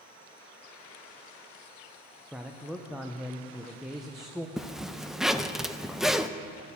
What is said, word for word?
Braddock looked on him with a gaze of scorn.